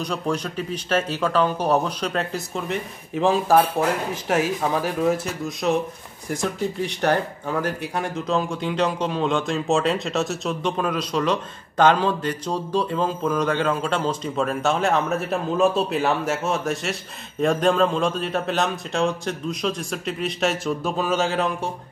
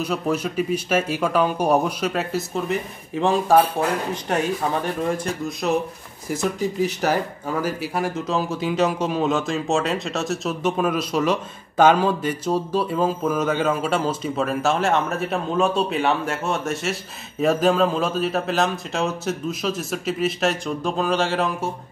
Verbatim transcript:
দুশো পঁয়ষট্টি পৃষ্ঠায় এই কটা অঙ্ক অবশ্যই প্র্যাকটিস করবে এবং তারপরের পৃষ্ঠায় আমাদের রয়েছে দুশো ছেষট্টি পৃষ্ঠায় আমাদের এখানে দুটো অঙ্ক তিনটে অঙ্ক মূলত ইম্পর্টেন্ট, সেটা হচ্ছে চোদ্দো পনেরো ষোলো, তার মধ্যে চোদ্দো এবং পনেরো দাগের অঙ্কটা মোস্ট ইম্পর্টেন্ট। তাহলে আমরা যেটা মূলত পেলাম, দেখো অধ্যায় শেষ, এই অধ্যায়ে আমরা মূলত যেটা পেলাম সেটা হচ্ছে দুশো ছেষট্টি পৃষ্ঠায় চোদ্দো পনেরো দাগের অঙ্ক,